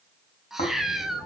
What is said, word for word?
(no speech)